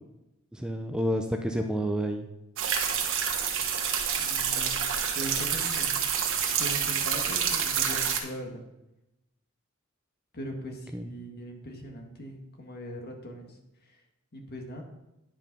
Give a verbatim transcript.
O sea, o hasta que se mudó de ahí. Mm, sí, pues en, pues en su caso, sinceramente, la verdad. Pero pues Ok. sí, era impresionante como había de ratones. Y pues nada.